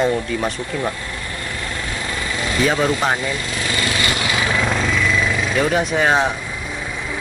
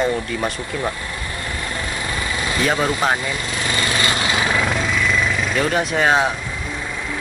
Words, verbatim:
mau dimasukin, Pak. Dia baru panen. Ya udah saya